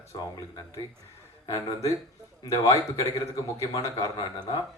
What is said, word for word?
So அவங்களுக்கு நன்றி. And வந்து இந்த வாய்ப்பு கிடைக்கிறதுக்கு முக்கியமான காரணம் என்னென்னா